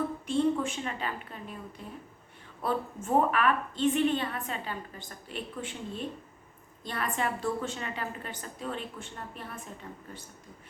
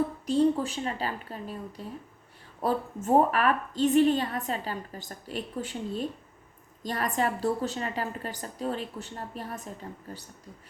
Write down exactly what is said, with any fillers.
तीन question attempt करने होते हैं और वो आप इजीली यहाँ से अटैम्प्ट कर सकते हो। एक क्वेश्चन ये, यहाँ से आप दो क्वेश्चन अटैम्प्ट कर सकते हो और एक क्वेश्चन आप यहाँ से अटैम्प्ट कर सकते हो।